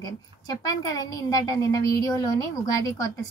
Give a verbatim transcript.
చెప్పాను కదండి ఇందాక నిన్న వీడియోలోనే ఉగాది కొత్త